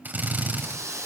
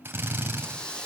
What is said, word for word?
(no speech)